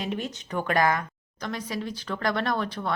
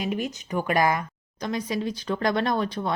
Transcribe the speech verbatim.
Sandwich dhokla. તમે sandwich dhokla બનાવો છો